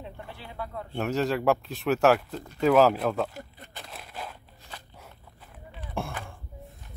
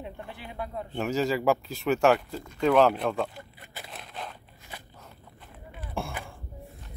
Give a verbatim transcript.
Nie wiem, to będzie chyba gorsze. No widzisz, jak babki szły tak, ty, tyłami, o tak.